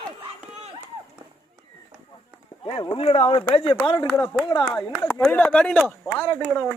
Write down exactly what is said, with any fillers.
ஏய் ஒண்ணுடா அவன பேஜ் பாராட்டுங்கடா போங்கடா என்னடா கடிடா கடிடா பாராட்டுங்கடா